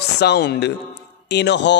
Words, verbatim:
sound in a hall.